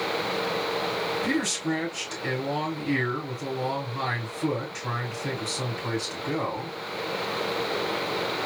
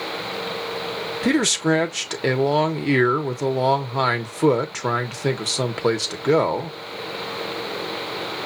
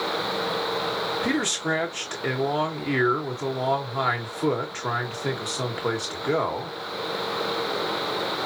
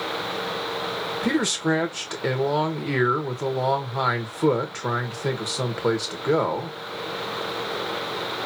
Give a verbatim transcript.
Peter scratched a long ear with a long hind foot, trying to think of some place to go.